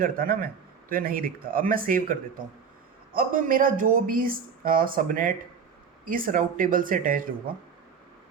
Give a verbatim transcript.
करता ना मैं, तो ये नहीं दिखता। अब मैं सेव कर देता हूँ। अब मेरा जो भी सबनेट इस राउट टेबल से अटैच्ड होगा